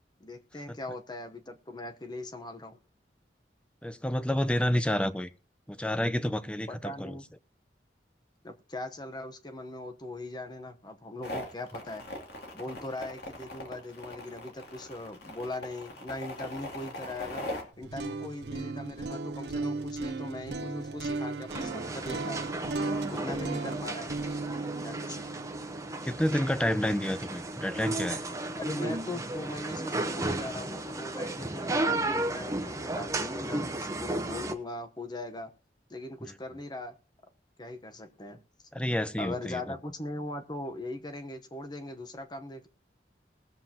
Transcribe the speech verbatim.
देखते हैं क्या होता है, अभी तक तो मैं अकेले ही संभाल रहा हूँ। तो इसका मतलब वो देना नहीं चाह रहा कोई, वो चाह रहा है कि तुम अकेले ही खत्म पता करो नहीं, उसे। अब क्या चल रहा है उसके मन में वो तो वही जाने ना, अब हम लोग को क्या पता है। बोल तो रहा है कि दे दूंगा दे दूंगा, लेकिन अभी तक कुछ अ, बोला नहीं ना। इंटर्न कोई कराया, अगर इंटर्न कोई ले लेता मेरे साथ तो कम से कम कुछ नहीं तो मैं ही कुछ उसको सिखा के अपने साथ कर लेता, उतना भी नहीं कर पा रहा है, अब क्या करें। कितने दिन का टाइमलाइन दिया है तुम्हें, डेडलाइन क्या है? अरे मैं तो दो महीने से उसको बोले जा रहा हूँ, वो बैठे नहीं, रात दिन बोल रहा है कि हाँ इंटर्न को शुरू बोल दूंगा हो जाएगा, लेकिन कुछ कर नहीं रहा। अब क्या ही कर सकते हैं। अरे ये ऐसे ही अगर होते हैं ज्यादा वो। कुछ नहीं हुआ तो यही करेंगे, छोड़ देंगे, दूसरा काम देख।